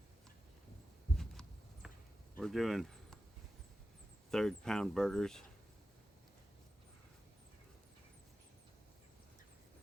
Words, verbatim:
We're doing third pound burgers.